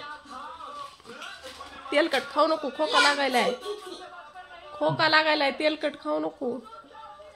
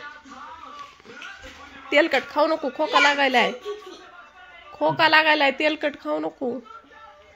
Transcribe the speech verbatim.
तेलकट खाऊ नको, खोका लागायलाय. खोका लागायलाय, तेलकट खाऊ नको.